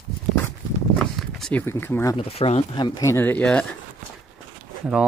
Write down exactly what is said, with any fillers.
See if we can come around to the front. I haven't painted it yet at all.